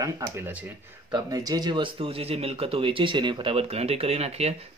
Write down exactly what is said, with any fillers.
આપેલા છે. તો આપણે જે જે વસ્તુ જે જે મિલકતો વેચી છે એને ફટાફટ ગણતરી કરી નાખીએ.